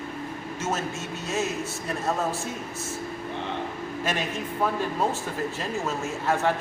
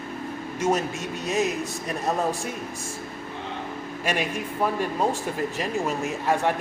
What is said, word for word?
doing D B As and L L Cs. And then he funded most of it genuinely, as I